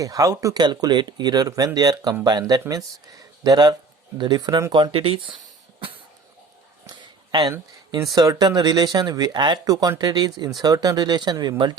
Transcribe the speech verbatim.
How to calculate error when they are combined? That means there are the different quantities and in certain relation we add two quantities, in certain relation we multiply